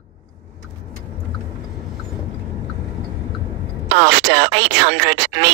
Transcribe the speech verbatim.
After eight hundred meters.